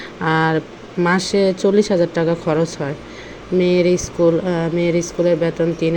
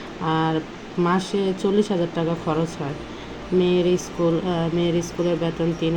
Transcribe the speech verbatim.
আর মাসে চল্লিশ হাজার টাকা খরচ হয়। মেয়ের স্কুল মেয়ের স্কুলের বেতন তিন